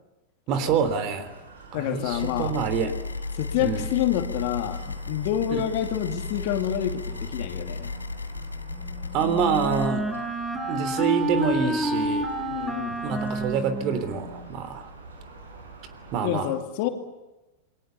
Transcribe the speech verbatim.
まあそうだね。だからさ、まあありえん。節約するんだったら、うん、どう考えても自炊から逃れることできないよね。あ、まあ自炊でもいいし、うん、まあなんか惣菜買ってくれてもまあまあまあ。そう